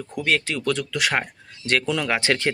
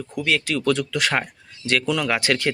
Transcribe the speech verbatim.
খুবই একটি উপযুক্ত সার যে কোনো গাছের ক্ষেত্রে